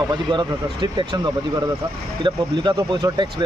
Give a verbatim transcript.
जावपाची गरज आसा, स्ट्रिक्ट एक्शन जावपाची गरज आसा, कित्याक पब्लिकाचो पयसो टॅक्स